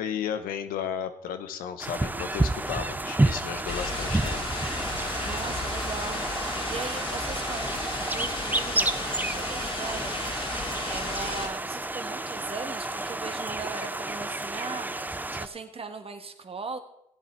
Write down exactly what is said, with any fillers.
e ia vendo a tradução, sabe? Enquanto eu escutava. Acho que isso me ajudou bastante. Nossa, legal. E aí, vocês falam que a leitura, ela, você ficou muitos anos, porque eu vejo muita galera falando assim, ah, se você entrar numa escola,